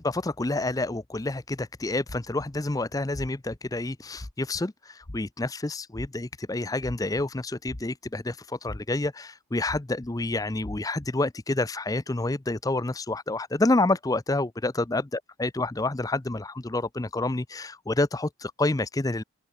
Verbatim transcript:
بتبقى فترة كلّها قلق وكلّها كده اكتئاب، فأنت الواحد لازم وقتها لازم يبدأ كده إيه، يفصل ويتنفّس ويبدأ يكتب أي حاجة مضايقاه، وفي نفس الوقت يبدأ يكتب أهداف الفترة اللي جاية، ويحدد ويعني ويحدد وقت كده في حياته إن هو يبدأ يطوّر نفسه واحدة، واحدة. ده اللي أنا عملته وقتها، وبدأت أبدأ في حياتي واحدة، واحدة لحد ما الحمد لله ربنا كرمني، وبدأت أحط قايمة كده لل